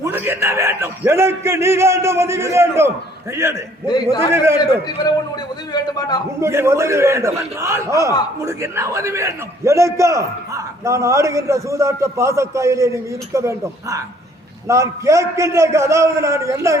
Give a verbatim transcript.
உனக்கு என்ன வேண்டும்? எனக்கு நீ வேண்டும், உதவி வேண்டும். கையெடு. உதவி வேண்டும். உன்னுடைய உதவி வேண்டுமாடா? உன்னுடைய உதவி வேண்டும் என்றால் உனக்கு என்ன உதவி வேண்டும்? எனக்கு நான் ஆடுகின்ற சூதாட்ட பாசக்காயிலே நீ இருக்க வேண்டும். நான் கேட்கின்ற, அதாவது நான் என்ன